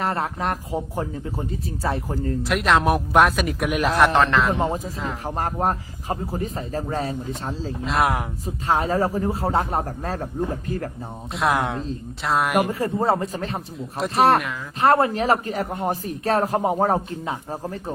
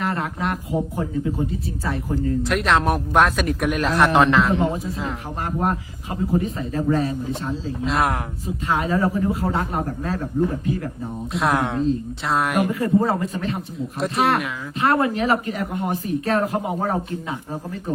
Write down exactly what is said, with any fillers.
น่ารักน่าคบคนหนึ่งเป็นคนที่จริงใจคนหนึ่งชลิดามองว่าสนิทกันเลยแหละค่ะตอนนั้นคนมองว่าฉันสนิทเขามากเพราะว่าเขาเป็นคนที่ใส่แรงๆเหมือนดิฉันอะไรอย่างเงี้ยสุดท้ายแล้วเราก็นึกว่าเขารักเราแบบแม่แบบลูกแบบพี่แบบน้องก็คือผู้หญิงเราไม่เคยพูดว่าเราไม่จะไม่ทำจมูกเขาถ้าถ้าวันนี้เรากินแอลกอฮอล์สี่แก้วแล้วเขามองว่าเรากินหนักเราก็ไม่โกรธ